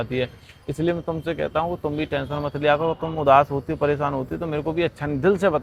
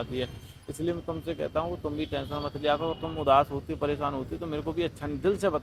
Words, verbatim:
आती है। इसलिए मैं तुमसे कहता हूँ तुम भी टेंशन मत लिया करो, तुम उदास होती हो परेशान होती हो तो मेरे को भी अच्छा नहीं, दिल से बता